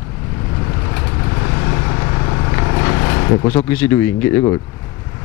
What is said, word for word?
Eh, kau sokin si dua ringgit je kot.